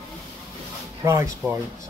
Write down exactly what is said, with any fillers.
price points